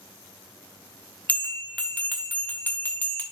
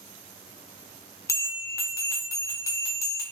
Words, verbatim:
(no speech)